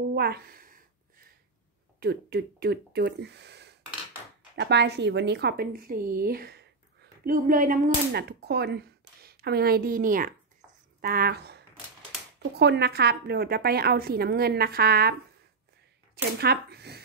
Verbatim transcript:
ว่าจุดจุดจุดจุดระบายสีวันนี้ขอเป็นสีลืมเลยน้ำเงินนะทุกคนทำยังไงดีเนี่ยตาทุกคนนะครับเดี๋ยวจะไปเอาสีน้ำเงินนะครับเชิญครับ